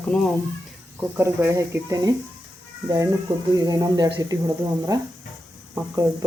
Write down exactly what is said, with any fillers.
ಕುಕ್ಕರ್ಗೆ ಬೇಳೆ ಹಾಕಿಟ್ಟೇನಿ. ಬೇಳೆನೂ ಕುದ್ದು ಈಗ ಇನ್ನೊಂದು ಎರಡು ಸಿಟಿ ಹೊಡೆದು ಅಂದ್ರೆ ಮಕ್ಕಳು